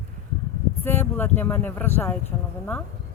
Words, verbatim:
Це була для мене вражаюча новина.